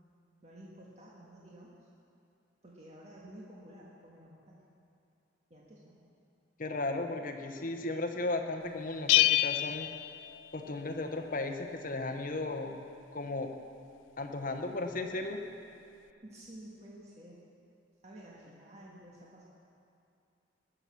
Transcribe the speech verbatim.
no le importaba, digamos, porque ahora es muy popular comer aguacate y antes no. Qué raro, porque aquí sí siempre ha sido bastante común, no sé, quizás son costumbres de otros países que se les han ido como antojando, por así decirlo. Sí, puede ser. A ver, al final, pues ha pasado.